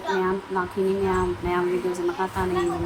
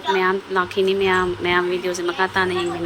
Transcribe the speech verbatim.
ꯃꯌꯥꯝ ꯂꯥꯛꯈꯤꯅꯤ ꯃꯌꯥꯝ ꯃꯌꯥꯝ ꯚꯤꯗꯤꯑꯣꯁꯦ ꯃꯈꯥ ꯇꯥꯅ ꯌꯦꯡꯕꯤꯅꯤ